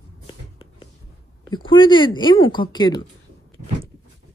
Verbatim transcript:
これで絵も描ける。